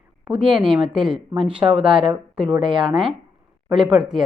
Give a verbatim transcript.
പുതിയ നിയമത്തിൽ മനുഷ്യാവതാരത്തിലൂടെയാണ് വെളിപ്പെടുത്തിയത്.